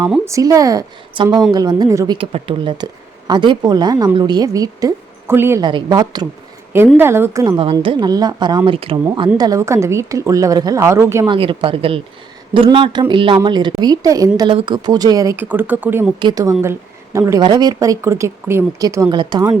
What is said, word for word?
ஆமாம் சில சம்பவங்கள் வந்து நிரூபிக்கப்பட்டுள்ளது. அதே போல் நம்மளுடைய வீட்டு குளியல் அறை பாத்ரூம் எந்த அளவுக்கு நம்ம வந்து நல்லா பராமரிக்கிறோமோ அந்த அளவுக்கு அந்த வீட்டில் உள்ளவர்கள் ஆரோக்கியமாக இருப்பார்கள், துர்நாற்றம் இல்லாமல் இருக்கு. வீட்டை எந்த அளவுக்கு பூஜை அறைக்கு கொடுக்கக்கூடிய முக்கியத்துவங்கள், நம்மளுடைய வரவேற்பறை கொடுக்கக்கூடிய முக்கியத்துவங்களை தாண்டி